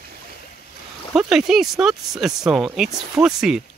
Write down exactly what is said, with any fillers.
But I think it's not a stone, it's fossil.